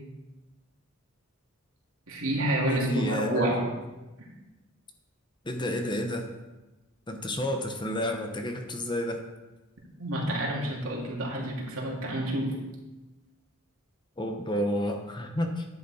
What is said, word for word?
في حيوان اسمه في الأرجوع. ايه ده ايه ده ايه ده؟ ده انت شاطر في اللعبة، انت جبته ازاي ده؟ ما تعالى، مش انت قلت انت محدش بيكسبك؟ تعال نشوف. اوبا.